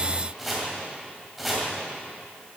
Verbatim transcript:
(no speech)